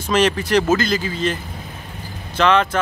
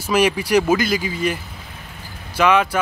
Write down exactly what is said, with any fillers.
इसमें ये पीछे बॉडी लगी हुई है, चार चार